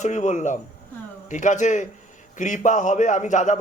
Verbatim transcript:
সরাসরি বললাম, ঠিক আছে? কৃপা হবে, আমি যা যা